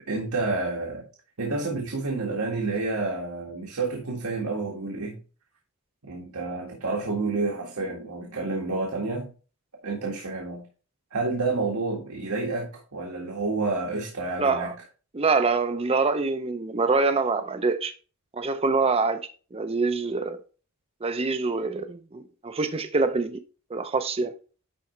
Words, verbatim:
انت انت مثلا بتشوف ان الاغاني اللي هي مش شرط تكون فاهم قوي هو بيقول ايه. انت انت بتعرفش هو بيقول ايه حرفيا، هو بيتكلم لغة تانية انت مش فاهمها. هل ده موضوع يضايقك ولا اللي هو قشطة يعني لا معاك؟ لا لا لا رأيي من من رأيي أنا ما ما أضايقش. أنا شايف إن هو عادي لذيذ، لذيذ وما فيهوش مشكلة بالجي بالأخص يعني.